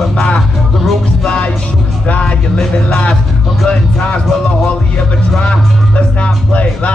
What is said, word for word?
The rumors fly, your shoes die, you're living lives of good times, will I hardly ever try. Let's not play.